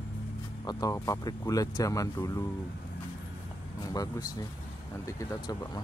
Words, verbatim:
atau pabrik gula zaman dulu. Yang bagus nih, nanti kita coba